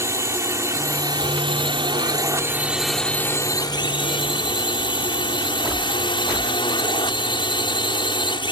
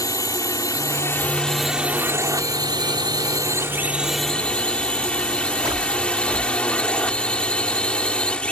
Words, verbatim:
(no speech)